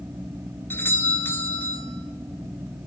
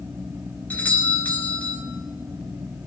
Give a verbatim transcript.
(no speech)